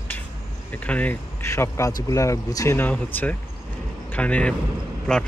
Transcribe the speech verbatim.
এখানে সব কাজগুলা গুছিয়ে নেওয়া হচ্ছে। এখানে প্লট